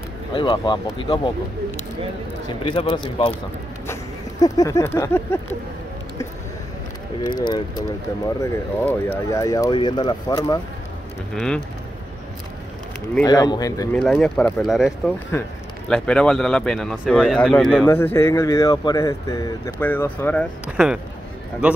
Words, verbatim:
Ahí va, Juan, poquito a poco. Sin prisa, pero sin pausa. Con el, con el temor de que, oh, ya, ya, ya voy viendo la forma. Uh-huh. Mil, Ahí vamos, gente. mil años para pelar esto. La espera valdrá la pena, no se eh, vayan ah, del no, video. No, no sé si ahí en el video pones este, después de dos horas. dos